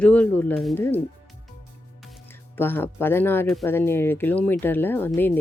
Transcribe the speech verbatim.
திருவள்ளூரில் வந்து ப பதினாறு பதினேழு கிலோமீட்டரில் வந்து இந்த